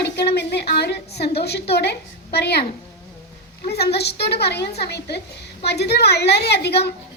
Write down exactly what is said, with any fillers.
പഠിക്കണമെന്ന് ആ ഒരു സന്തോഷത്തോടെ പറയാണ്. സന്തോഷത്തോടെ പറയുന്ന സമയത്ത് മജീദിന് വളരെയധികം